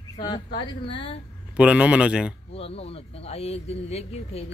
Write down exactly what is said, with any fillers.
सात तारीख ने पूरा नौ मना हो जाएगा। पूरा नौ मना हो जाएगा। एक दिन लेगी